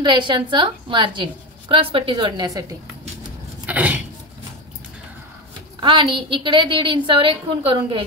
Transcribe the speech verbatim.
रेषांचं margin cross पट्टी जोडण्यासाठी आणि इकडे दीड इंचावर एक खूण करून घ्यायची।